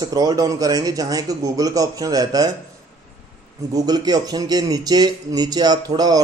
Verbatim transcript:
scroll down करेंगे जहाँ एक गूगल का ऑप्शन रहता है, गूगल के ऑप्शन के नीचे नीचे आप थोड़ा